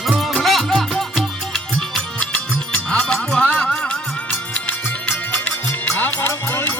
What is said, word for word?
હા બાપુ હા હા મારો